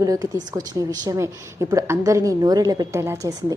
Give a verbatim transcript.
లోకి తీసుకొచ్చిన ఈ విషయమే ఇప్పుడు అందరినీ నోరెళ్ళ పెట్టేలా చేసింది.